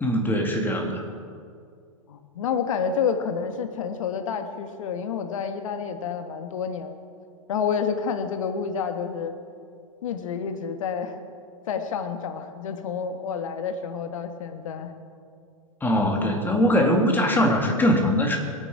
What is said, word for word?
嗯，对，是这样的。那我感觉这个可能是全球的大趋势，因为我在意大利也待了蛮多年，然后我也是看着这个物价就是一直一直在在上涨，就从我来的时候到现在。哦，对，但我感觉物价上涨是正常的事。